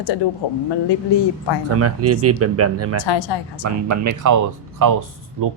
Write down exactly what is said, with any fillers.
จะดูผมมันรีบๆไปใช่ไหมรีบๆแบนๆใช่ไหมใช่ใช่ค่ะมันมันไม่เข้าเข้าลุก